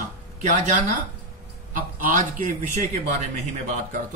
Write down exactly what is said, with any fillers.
क्या जाना? अब आज के विषय के बारे में ही मैं बात करता